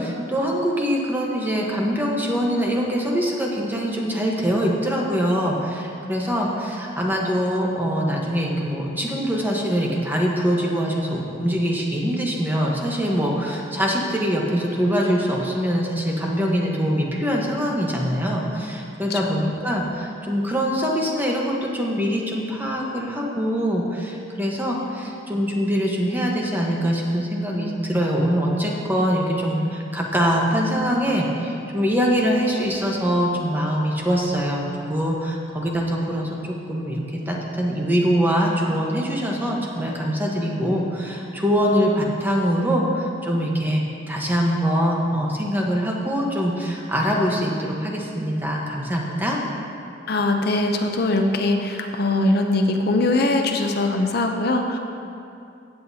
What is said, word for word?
또 한국이 그런 이제 간병 지원이나 이런 게 서비스가 굉장히 좀 잘 되어 있더라고요. 그래서 아마도 어 나중에 이렇게 뭐 지금도 사실은 이렇게 다리 부러지고 하셔서 움직이시기 힘드시면 사실 뭐 자식들이 옆에서 돌봐줄 수 없으면 사실 간병인의 도움이 필요한 상황이잖아요. 그러다 보니까 좀 그런 서비스나 이런 것도 좀 미리 좀 파악을 하고 그래서 좀 준비를 좀 해야 되지 않을까 싶은 생각이 들어요. 오늘 어쨌건 이렇게 좀 갑갑한 상황에 좀 이야기를 할 수 있어서 좀 마음이 좋았어요. 그리고 거기다 더불어서 조금 이렇게 따뜻한 이 위로와 조언해 주셔서 정말 감사드리고 조언을 바탕으로 좀 이렇게 다시 한번 어 생각을 하고 좀 알아볼 수 있도록 하겠습니다. 감사합니다. 아 네. 저도 이렇게 어 이런 얘기 공유해 주셔서 감사하고요.